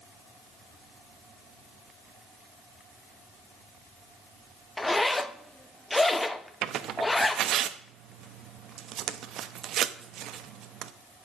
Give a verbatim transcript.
(no speech)